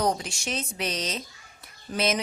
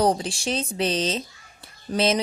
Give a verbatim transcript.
sobre x B menos